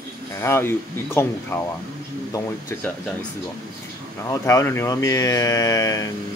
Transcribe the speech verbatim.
还有有控五桃啊，你懂我这讲讲意思不？然后台湾的牛肉面。